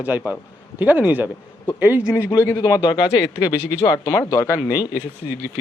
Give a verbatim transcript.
যাই পারো, ঠিক আছে, নিয়ে যাবে। তো এই জিনিসগুলো কিন্তু তোমার দরকার আছে, এর থেকে বেশি কিছু আর তোমার দরকার নেই এসএসসি জিডি